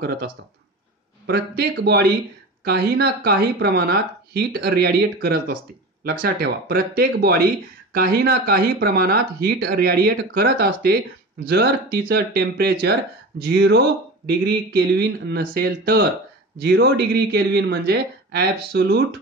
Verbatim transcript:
करत असतात. प्रत्येक बॉडी काही ना काही प्रमाणात हीट रेडिएट करत असते. लक्षात ठेवा, प्रत्येक बॉडी काही ना काही प्रमाणात हीट रेडिएट करत असते जर तिचं टेम्परेचर झिरो डिग्री केल्विन नसेल तर. झिरो डिग्री केल्विन म्हणजे ऍब्सोल्यूट